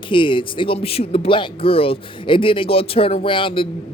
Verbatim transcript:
kids. They're going to be shooting the black girls. And then they're going to turn around and